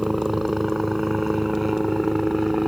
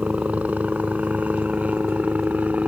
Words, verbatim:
(no speech)